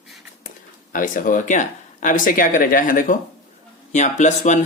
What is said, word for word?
अब ऐसा होगा क्या? अब इसे क्या करा जाए? देखो यहाँ प्लस वन